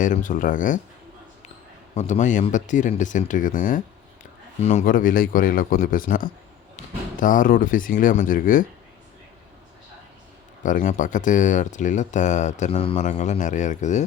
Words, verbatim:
ஆயிரம் சொல்கிறாங்க. மொத்தமாக எண்பத்தி ரெண்டு சென்ட் இருக்குதுங்க. இன்னும் கூட விலை குறையில கொஞ்சம் பேசினா தார் ரோடு ஃபேஸிங்லேயே அமைஞ்சிருக்கு பாருங்கள். பக்கத்து இடத்துல த தென்னை மரங்கள்லாம் நிறையா இருக்குது.